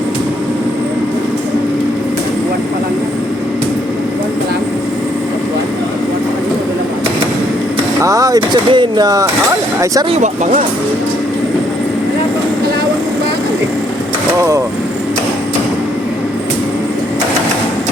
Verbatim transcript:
Buwan pa lang yan. Buwan pa lang. Buwan. Buwan pa lang yun. Wala pa. Ah, ibig sabihin na, uh, ay, ay, sariwa pa nga. Wala pang kalawang ng bakal eh. Oo.